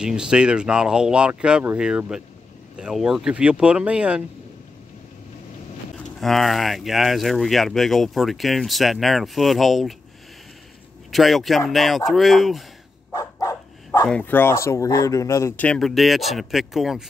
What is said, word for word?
You can see there's not a whole lot of cover here, but they'll work if you'll put them in. All right, guys, there we got a big old pretty coon sitting there in a foothold. Trail coming down through. Going to cross over here to another timber ditch and a pickcorn